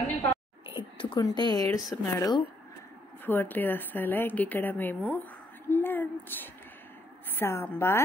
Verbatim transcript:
ఎత్తుకుంటే ఏడుస్తున్నాడు, పోవట్లేదు అసలే. ఇంక ఇక్కడ మేము లంచ్ సాంబార్